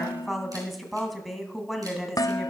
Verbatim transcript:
followed by Mister Balderby, who wondered at his senior